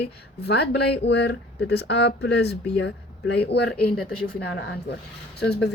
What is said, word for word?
wat bly oor? Dit is A plus B bly oor en dit is jou finale antwoord. So ons